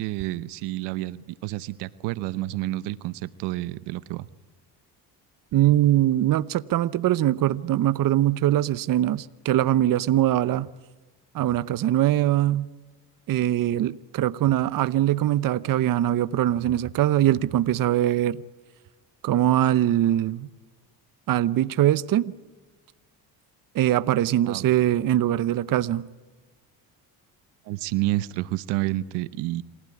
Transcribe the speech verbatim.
eh, si la habías, vi- o sea, si te acuerdas más o menos del concepto de, de lo que va. Mm, no exactamente, pero sí me acuerdo, me acuerdo mucho de las escenas, que la familia se mudaba a, la- a una casa nueva. Eh, el- creo que una, alguien le comentaba que habían habido problemas en esa casa y el tipo empieza a ver como al, al bicho este eh, Ah, ok. apareciéndose en lugares de la casa. Al siniestro, justamente.